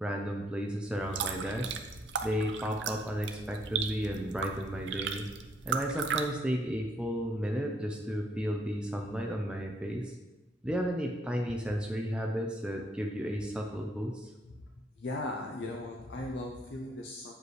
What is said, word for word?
random places around my desk. They pop up unexpectedly and brighten my day. And I sometimes take a full minute just to feel the sunlight on my face. Do you have any tiny sensory habits that give you a subtle boost? Yeah, you know what? I love feeling the sun